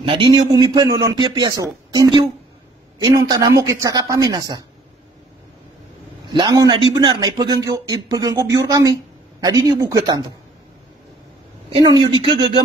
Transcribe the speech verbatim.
Na di niyo bumipen non piyaso, indiyo, inunta na mo kitsaka paminasa. Langon na di benar na ipegang ko, ipegang ko biur kami. Na di niyo bukatan to. Inong niyo di kegagam